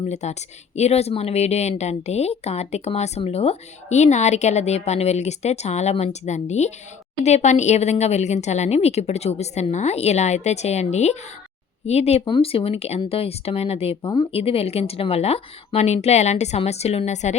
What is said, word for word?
Family thoughts. ఈరోజు మన video ఏంటంటే కార్తీక మాసంలో ఈ నారికేల దీపాన్ని వెలిగిస్తే చాలా మంచిదండి. ఈ దీపాన్ని ఏ విధంగా వెలిగించాలని మీకు ఇప్పుడు చూపిస్తున్నా. ఇలా అయితే చేయండి. ఈ దీపం శివునికి ఎంతో ఇష్టమైన దీపం. ఇది వెలిగించడం వల్ల మన ఇంట్లో ఎలాంటి సమస్యలు ఉన్నా సరే